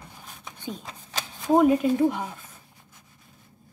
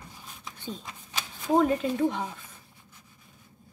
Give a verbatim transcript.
See, fold it into half.